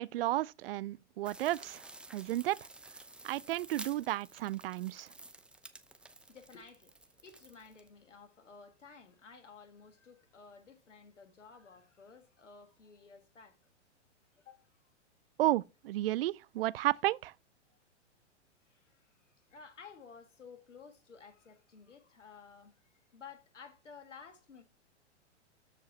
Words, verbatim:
Get lost in what ifs, isn't it? I tend to do that sometimes. Definitely. It reminded me of a time I almost took a different uh, job offers a few years back. Oh, really? What happened? Uh, I was so close to accepting it, uh, but at the last minute,